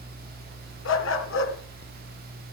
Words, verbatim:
(no speech)